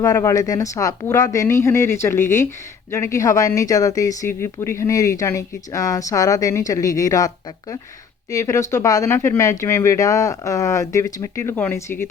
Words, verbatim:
ਵਾਰ ਵਾਲੇ ਦਿਨ ਸਾ ਪੂਰਾ ਦਿਨ ਹੀ ਹਨੇਰੀ ਚੱਲੀ ਗਈ, ਜਾਣੀ ਕਿ ਹਵਾ ਇੰਨੀ ਜ਼ਿਆਦਾ ਤੇਜ਼ ਸੀਗੀ, ਪੂਰੀ ਹਨੇਰੀ ਜਾਣੀ ਕਿ ਸਾਰਾ ਦਿਨ ਹੀ ਚੱਲੀ ਗਈ ਰਾਤ ਤੱਕ। ਤੇ ਫਿਰ ਉਸ ਤੋਂ ਬਾਅਦ ਨਾ ਫਿਰ ਮੈਂ ਜਿਵੇਂ ਵਿਹੜਾ ਦੇ ਵਿੱਚ ਮਿੱਟੀ ਲਗਾਉਣੀ ਸੀਗੀ